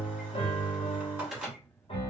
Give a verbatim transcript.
(no speech)